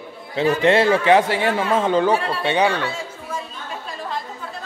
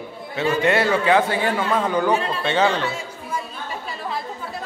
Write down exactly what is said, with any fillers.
Pero ustedes lo que hacen es nomás a lo loco, pegarle.